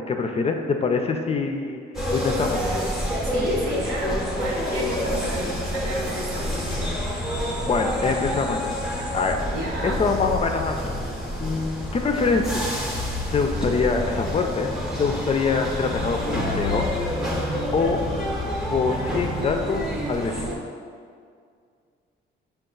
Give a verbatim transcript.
¿Qué prefieres? ¿Te parece si lo intentamos? Bueno, empezamos. A ver, esto más o menos así. ¿Qué prefieres? ¿Te gustaría ser fuerte? ¿Te gustaría ser atacado por un león? ¿O por un gato agresivo?